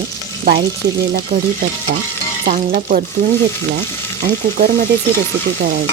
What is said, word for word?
बारीक चिरलेला कढीपत्ता चांगला परतून घेतला आणि कुकरमध्येच ही रेसिपी करायची.